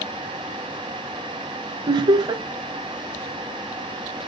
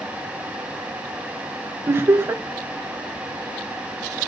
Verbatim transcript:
(no speech)